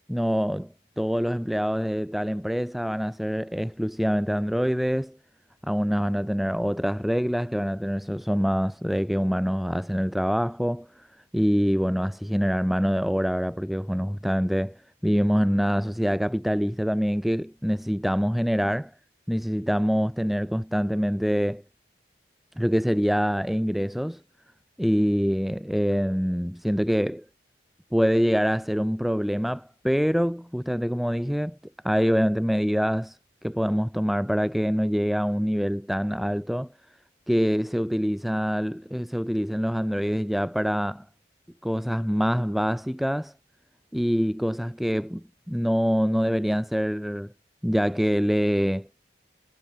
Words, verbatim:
No todos los empleados de tal empresa van a ser exclusivamente androides, algunas van a tener otras reglas que van a tener, son son más de que humanos hacen el trabajo y bueno, así generar mano de obra, ¿verdad? Porque bueno, justamente vivimos en una sociedad capitalista también que necesitamos generar, necesitamos tener constantemente lo que sería ingresos y em, siento que puede llegar a ser un problema, pero justamente como dije, hay obviamente medidas que podemos tomar para que no llegue a un nivel tan alto que se utiliza, eh, se utilicen los androides ya para cosas más básicas y cosas que no, no deberían ser ya que le